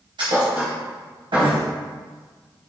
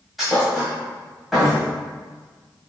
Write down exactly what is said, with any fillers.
(no speech)